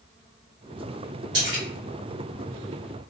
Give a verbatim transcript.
(no speech)